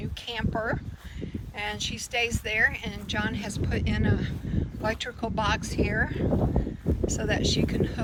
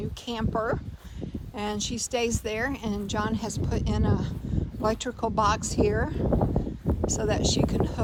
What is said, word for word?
camper, and she stays there, and John has put in a electrical box here so that she can hook